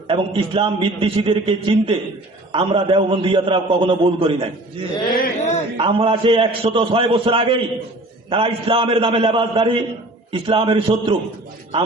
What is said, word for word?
এবং ইসলাম বিদ্বেষীদেরকে চিনতে আমরা দেওবন্দি যাত্রা কখনো ভুল করি নাই। আমরা সেই একশত ছয় বছর আগেই তারা ইসলামের নামে লেবাসদারি, ইসলামের শত্রু।